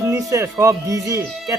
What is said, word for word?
নিচে সব ভিজি